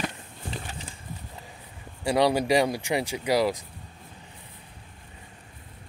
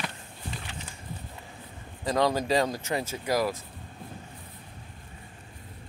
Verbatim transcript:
and on the down the trench it goes.